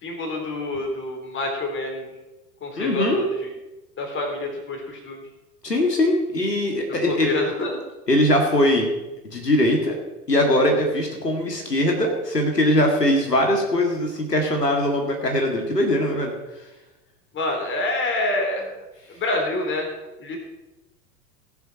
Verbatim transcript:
símbolo do, do macho man conservador uhum. de, da família dos bons costumes. Sim, sim. E ele, ele já foi de direita e agora ele é visto como esquerda, sendo que ele já fez várias coisas assim questionáveis ao longo da carreira dele. Que doideira, né, velho? Mano, é... Brasil, né? Ele